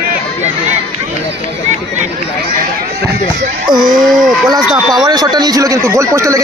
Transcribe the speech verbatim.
ও পলাশ দা পাওয়ারের শটটা নিয়েছিল কিন্তু গোল পোস্টে লেগে